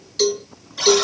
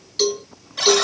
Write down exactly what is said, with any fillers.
(no speech)